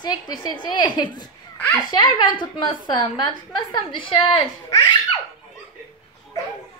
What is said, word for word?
Düşecek, düşecek. Düşer ben tutmazsam. Ben tutmazsam düşer.